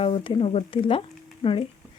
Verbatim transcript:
ಆಗುತ್ತೇನೋ ಗೊತ್ತಿಲ್ಲ ನೋಡಿ.